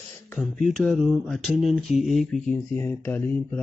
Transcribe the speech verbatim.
Computer room attendant की एक vacancy है। तालीम